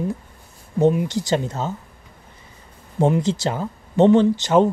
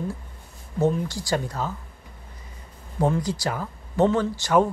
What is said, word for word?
몸기자입니다. 몸기자. 몸은 좌우